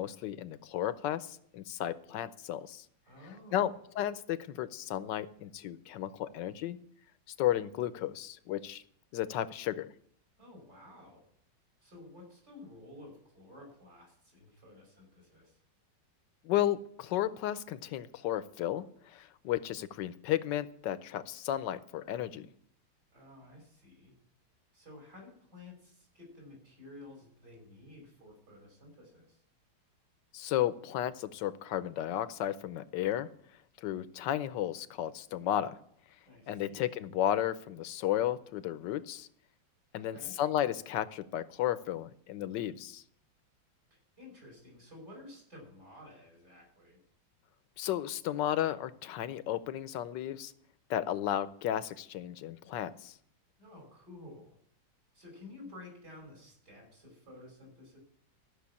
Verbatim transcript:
mostly in the chloroplasts inside plant cells. Now, Oh, plants they convert sunlight into chemical energy stored in glucose, which is a type of sugar. oh, wow. So, what's the role of chloroplasts in photosynthesis? Well, chloroplasts contain chlorophyll, which is a green pigment that traps sunlight for energy. Oh, I see. So, how do plants get the materials they need for photosynthesis? So, plants absorb carbon dioxide from the air through tiny holes called stomata, I and they take see. in water from the soil through their roots, and then Okay. sunlight is captured by chlorophyll in the leaves. Interesting. So, what are stomata exactly? So, stomata are tiny openings on leaves that allow gas exchange in plants. Oh, cool. So, can you break down the steps of photosynthesis?